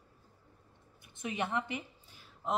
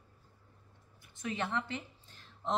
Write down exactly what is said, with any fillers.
सो so, यहाँ पे